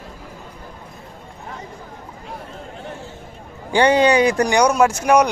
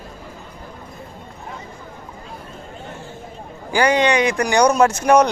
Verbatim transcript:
ఏ ఇతన్ని ఎవరు పట్టించుకునే వాళ్ళు